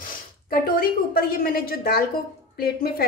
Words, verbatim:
कटोरी के ऊपर ये मैंने जो दाल को प्लेट में